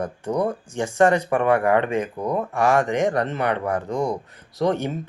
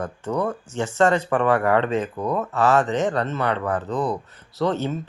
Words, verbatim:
ಇವತ್ತು S R H ಪರವಾಗಿ ಆಡಬೇಕು, ಆದರೆ ರನ್ ಮಾಡಬಾರ್ದು. ಸೊ ಇಂಪ್